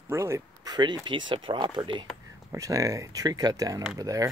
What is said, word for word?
really pretty piece of property. Fortunately, a tree cut down over there.